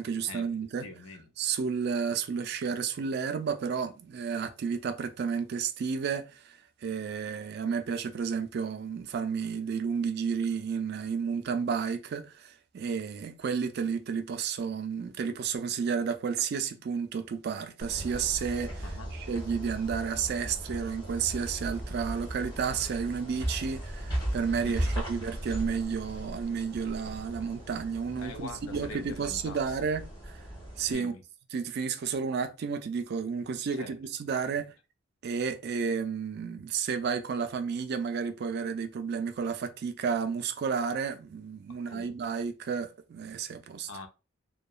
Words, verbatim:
anche Eh, giustamente, effettivamente. sul, sullo sciare sull'erba, però eh, attività prettamente estive. Eh, a me piace per esempio farmi dei lunghi giri in, in mountain bike e quelli te li, te li posso, te li posso consigliare da qualsiasi punto tu parta, sia se Ah, scegli di andare a Sestri o in qualsiasi altra località, se hai una bici, per me riesci a viverti al meglio, al meglio la, la montagna. Un, un eh, guarda, consiglio che ti sarebbe posso fantastico. dare, sì, un- Dimmi. ti, ti finisco solo un attimo, ti dico un consiglio che ti Certo. posso dare è ehm, se vai con la famiglia, magari puoi avere dei problemi con la fatica muscolare, una Ok. e-bike, eh, sei a posto. Ah.